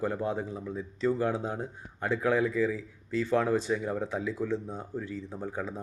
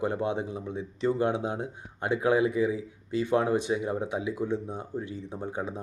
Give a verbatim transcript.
കൊലപാതകങ്ങൾ നമ്മൾ നിത്യവും കാണുന്നതാണ്. അടുക്കളയിൽ കയറി ബീഫാണ് വെച്ചതെങ്കിൽ അവരെ തല്ലിക്കൊല്ലുന്ന ഒരു രീതി നമ്മൾ കണ്ടെന്നാണ്.